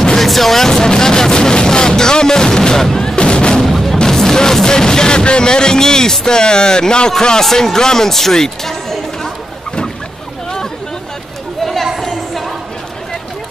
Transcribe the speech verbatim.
Ik zou echt van gaan drammen. Still Saint Catherine heading east, uh, now crossing Drummond Street.